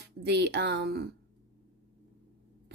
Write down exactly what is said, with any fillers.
the um,